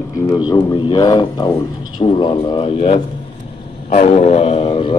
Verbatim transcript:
النجوميات أو الفصول على الغايات أو